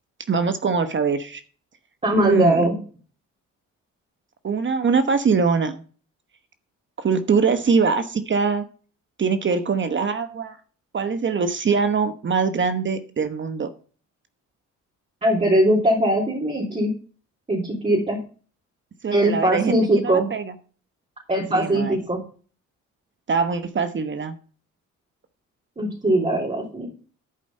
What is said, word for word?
Vamos con otra, a ver. Vamos a ver. Mm, una, una facilona. Cultura así básica. Tiene que ver con el agua. ¿Cuál es el océano más grande del mundo? Ay, pero eso está fácil, Michi. Qué chiquita. Suele, El la verdad, hay gente que no la Pacífico. pega. El Sí, no, es- Pacífico. estaba muy fácil, ¿verdad? Sí, la verdad, sí.